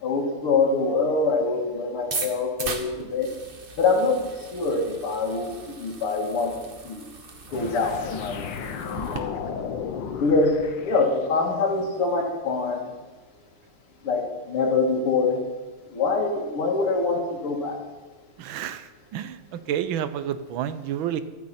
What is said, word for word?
I want to grow in the world, I want to let myself go a little bit, but I'm not sure if I will, if I want to go down in my life. Because, you know, I'm having so much fun, like never before. Why, why would I want to go back? Okay, you have a good point. You really